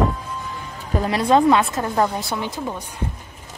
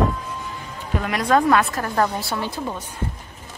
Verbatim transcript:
Pelo menos as máscaras da Avon são muito boas.